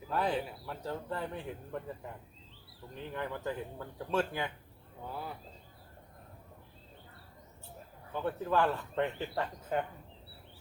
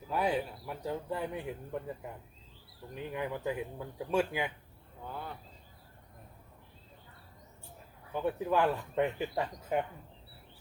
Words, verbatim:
ใช่เนี่ยมันจะได้ไม่เห็นบรรยากาศตรงนี้ไงมันจะเห็นมันจะมืดไงอ๋อเขาก็คิดว่าเราไปตั้งแคมป์